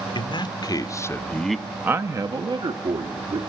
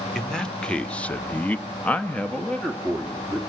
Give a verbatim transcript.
"In that case," said he, "I have a letter for you that